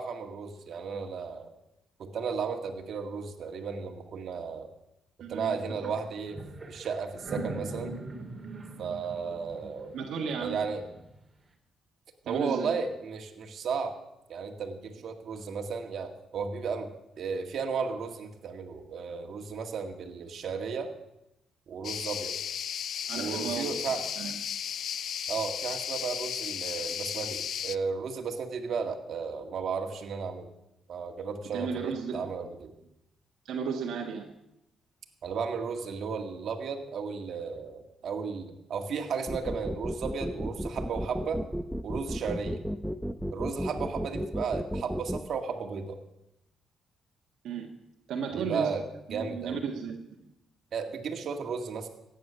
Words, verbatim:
اعمل رز يعني انا أنا كنت انا اللي عملت قبل كده الرز تقريبا لما كنا كنت انا قاعد هنا لوحدي في الشقه في السكن مثلا. ف ما تقول لي يا عم. يعني تعمله هو ازاي؟ والله مش مش صعب يعني. انت بتجيب شويه رز مثلا، يعني هو بيبقى آه، في انواع للرز اللي انت تعمله، آه، رز مثلا بالشعريه ورز ابيض. انا بحبه وفي قوي الشعريه. اه في حاجه اسمها بقى الرز ال- البسمتي. آه، الرز البسمتي دي بقى لا، آه، ما بعرفش ان انا اعمله، ما جربتش انا بتعمل طريقه الرز العمل قبل كده. بتعمل رز عادي يعني؟ انا بعمل الرز اللي هو الابيض او ال او ال او في حاجه اسمها كمان رز ابيض ورز حبه وحبه ورز شعريه. الرز الحبه وحبه دي بتبقى حبه صفراء وحبه بيضاء، امم طب ما تقول لي يا اسطى، بيبقى جامد بتعمله قوي. ازاي؟ آه، بتجيب شويه الرز مثلا،